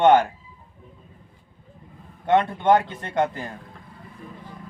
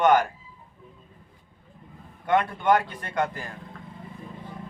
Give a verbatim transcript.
द्वार, कंठ द्वार किसे कहते हैं?